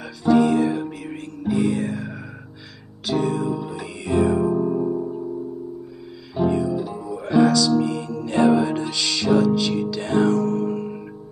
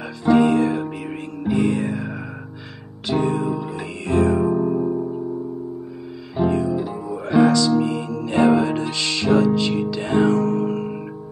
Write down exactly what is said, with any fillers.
I fear being near to you. You ask me never to shut you down.